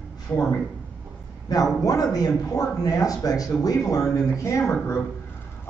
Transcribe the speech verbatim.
for me. Now, one of the important aspects that we've learned in the camera group